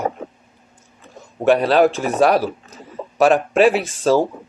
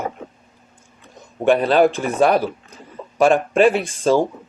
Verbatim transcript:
O gardenal é utilizado para prevenção